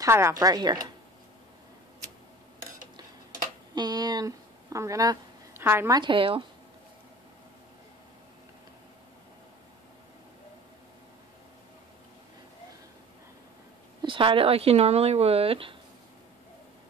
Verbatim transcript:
tie off right here. And I'm gonna hide my tail. Just hide it like you normally would.